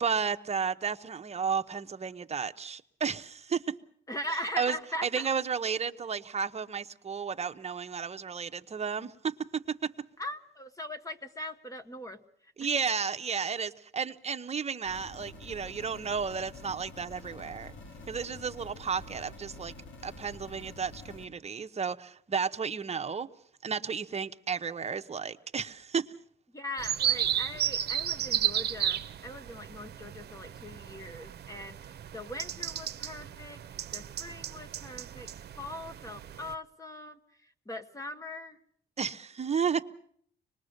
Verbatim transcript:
but uh, definitely all Pennsylvania Dutch. I was, I think I was related to like half of my school without knowing that I was related to them. Oh, so it's like the South, but up north. Yeah, yeah, it is. And and leaving that, like, you know, you don't know that it's not like that everywhere. Because it's just this little pocket of just like a Pennsylvania Dutch community. So that's what you know. And that's what you think everywhere is like. Yeah, like, I I lived in Georgia. I lived in, like, North Georgia for, like, two years. And the winter was perfect. The spring was perfect. Fall felt awesome. But summer,